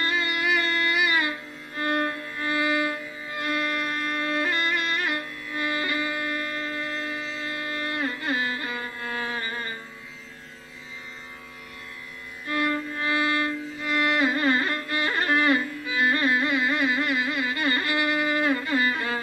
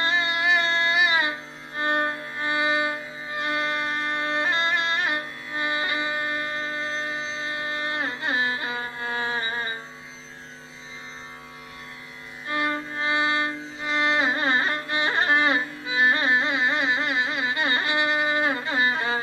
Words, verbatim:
(no speech)